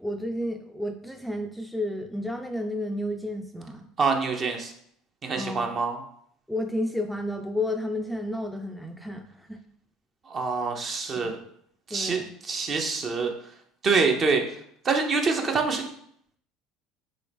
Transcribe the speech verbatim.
我最近我之前就是你知道那个那个 New Jeans 吗？啊 New Jeans 你很喜欢吗？哦，我挺喜欢的，不过他们现在闹得很难看。啊，是，其对其实对对，但是 New Jeans 跟他们是